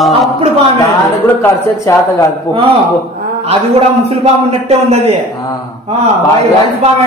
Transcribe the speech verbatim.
అప్పుడు పాము కూడా ఖర్చు చేత కాదు, అది కూడా ముసలి పాము ఉన్నట్టే ఉంది. అది పాము